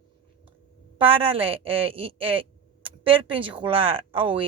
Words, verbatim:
paralelo, é, é, perpendicular ao